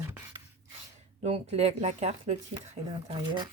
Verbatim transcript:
Donc, la, la carte, le titre et l'intérieur.